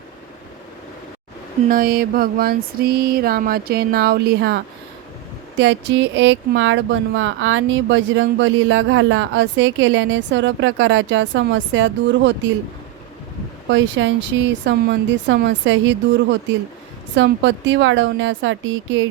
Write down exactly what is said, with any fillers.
नये भगवान श्रीरामाचे नाव लिहा, त्याची एक माळ बनवा आणि बजरंगबलीला घाला. असे केल्याने सर्व प्रकारच्या समस्या दूर होतील. पैशांशी संबंधित समस्याही दूर होतील. संपत्ती वाढवण्यासाठी केळी